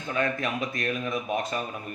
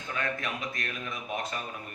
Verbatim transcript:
தொள்ளாயிரத்தி ஐம்பத்தி ஏழுங்கிறத பாக்ஸாக நம்ம